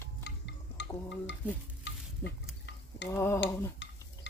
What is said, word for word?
Aku nih, nih, wow, nih,